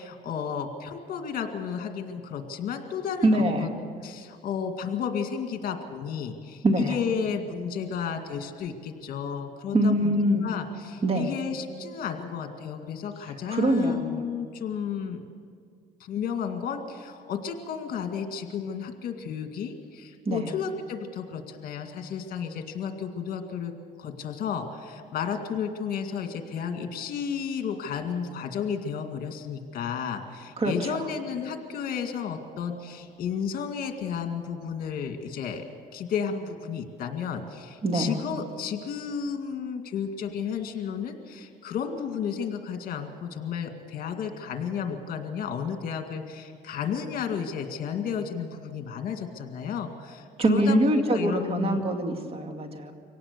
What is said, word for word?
어 편법이라고 하기는 그렇지만 또 다른 어떤 네. 어 방법이 생기다 보니 네. 이게 문제가 될 수도 있겠죠. 그러다 음. 보니까 네. 이게 쉽지는 않은 것 같아요. 그래서 그러네요. 가장 좀 분명한 건 어쨌건 간에 지금은 학교 교육이 뭐 네. 초등학교 때부터 그렇잖아요. 사실상 이제 중학교, 고등학교를 거쳐서 마라톤을 통해서 이제 대학 입시로 가는 과정이 되어 버렸으니까 그렇죠. 예전에는 학교에서 어떤 인성에 대한 부분을 이제 기대한 부분이 있다면 네. 지거 지금 교육적인 현실로는 그런 부분을 생각하지 않고 정말 대학을 가느냐 못 가느냐 어느 대학을 가느냐로 이제 제한되어지는 부분이 많아졌잖아요. 좀 그러다 보니까 일률적으로 변한 이런 거는 있어요. 맞아요.